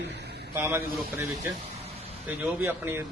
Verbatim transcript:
ਪਾਵਾਂਗੇ ਗਰੁੱਪ ਦੇ ਵਿੱਚ ਤੇ ਜੋ ਵੀ ਆਪਣੀ